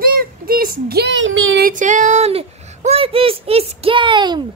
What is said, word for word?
this game in a town. What is this game?